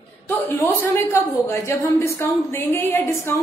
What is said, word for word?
तो लॉस हमें कब होगा, जब हम डिस्काउंट देंगे या डिस्काउंट